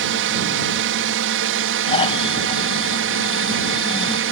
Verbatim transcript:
(no speech)